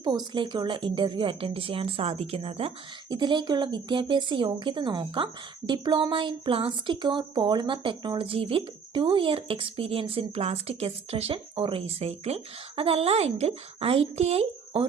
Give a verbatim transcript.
പോസ്റ്റിലേക്കുള്ള interview attend ചെയ്യാൻ സാധിക്കുന്നത്. ഇതിലേക്കുള്ള വിദ്യാഭ്യാസ യോഗ്യത നോക്കാം. Diploma in plastic or polymer technology with two year experience in plastic എക്സ്ട്രഷൻ or recycling. അതല്ല എങ്കിൽ ഐ ടി ഐ ഓർ